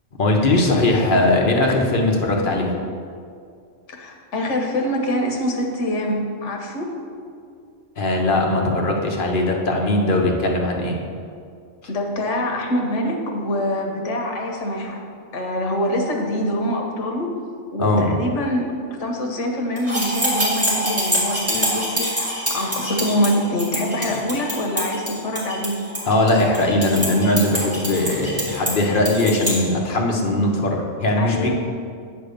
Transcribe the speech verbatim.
ما قلتليش صحيح، آه، ايه اخر فيلم اتفرجت عليه؟ اخر فيلم كان اسمه ست ايام، عارفه؟ آه لا، ما اتفرجتش عليه. ده بتاع مين ده وبيتكلم عن ايه؟ ده بتاع احمد مالك وبتاع آية سماحة. آه هو لسه جديد، هم ابطاله. اه. وتقريبا خمسة وتسعين في المية من المشاهد هم جداد، يعني هو الفيلم بيحكي عن قصتهم هما الاتنين. تحب احرقهولك ولا عايز تتفرج عليه؟ اه لا، احرقي لي. انا من النوع اللي بحب آه، حد يحرق لي عشان اتحمس ان انا اتفرج، يعني مش بيك.